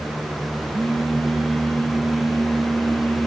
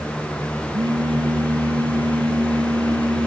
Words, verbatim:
(no speech)